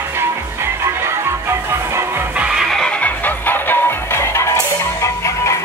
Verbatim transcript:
(no speech)